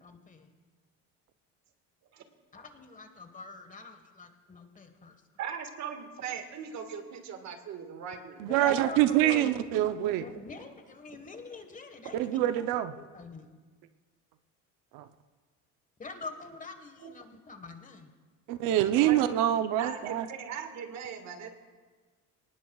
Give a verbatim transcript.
I'm fed. I don't eat like a bird. I don't eat like no fat person. I show you fat. Let me go get a picture of my cousin right now. Girl, that's you seeing yourself with. Yeah, I mean, Nene and Jenny. They you at the door. Oh. That little food I be eating, don't be talking about nothing. Man, leave me alone, bro. I get mad about that.